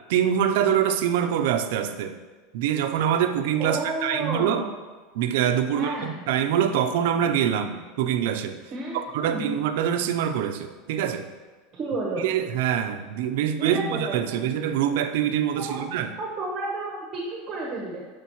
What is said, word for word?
তিন ঘন্টা ধরে ওটা সিমার করবে আস্তে আস্তে। দিয়ে যখন আমাদের কুকিং ক্লাসটা টাইম হলো, দুপুর টাইম হলো, তখন আমরা গেলাম কুকিং ক্লাসে। তখন ওটা তিন ঘন্টা ধরে সিমার করেছে, ঠিক আছে? হ্যাঁ, বেশ বেশ মজা হয়েছে, বেশ একটা গ্রুপ অ্যাক্টিভিটির মতো ছিল না?